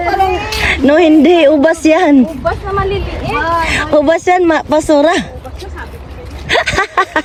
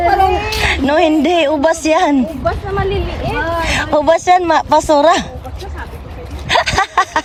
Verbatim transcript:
No, hindi. Ubas yan. Ubas na maliliit. Ubas yan, ma basura.